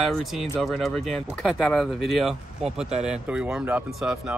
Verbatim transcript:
routines over and over again. We'll cut that out of the video. Won't put that in. So we warmed up and stuff. Now